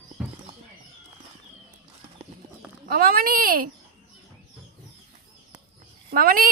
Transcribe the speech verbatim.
ও মামানি মামানি